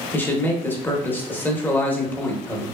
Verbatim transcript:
He should make this purpose a centralizing point of